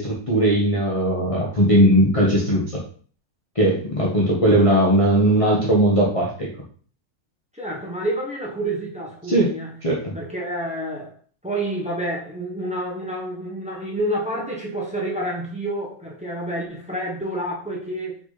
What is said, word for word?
strutture in, uh, appunto in calcestruzzo, che appunto quello è una- una- un altro mondo a parte, ecco. Certo, ma levami una curiosità, scusami, Sì, eh, certo. perché eh, poi, vabbè, una- una- una- in una parte ci posso arrivare anch'io, perché, vabbè, il freddo, l'acqua, e che